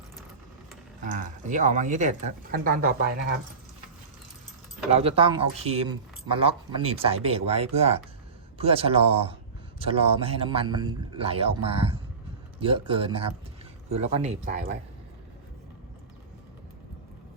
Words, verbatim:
อ่าอันนี้ออกมาอย่างนี้เสร็จขั้นตอนต่อไปนะครับ เราจะต้องเอาครีมมาล็อกมันหนีบสายเบรกไว้เพื่อเพื่อชะลอชะลอไม่ให้น้ำมันมันไหลออกมาเยอะเกินนะครับคือเราก็หนีบสายไว้